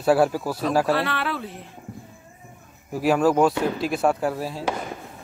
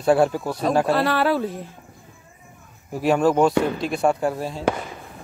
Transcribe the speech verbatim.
ऐसा घर पे कोशिश ना करें क्योंकि हम लोग बहुत सेफ्टी के साथ कर रहे हैं।